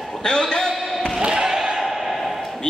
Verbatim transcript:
お手を打て。